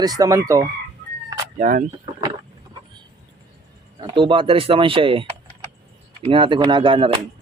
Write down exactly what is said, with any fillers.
Batteries naman to. Yan. Two batteries naman siya eh. Tingnan natin kung nagana rin.